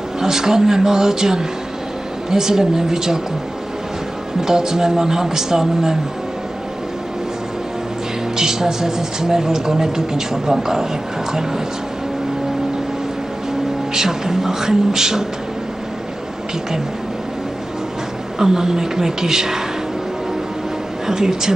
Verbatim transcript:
Հասկանում եմ, աղա ջան, ես էլ եմ նույն վիճակում, մտածում եմ, անհանգստանում եմ, ճիշտ ասած ինձ թվում էր, որ գոնե դուք ինչ-որ բան կարող եք փոխել մեզ։ Շատ եմ վախենում, շատ։ Գիտեմ։ Աման մեկ-մեկ իր հղիության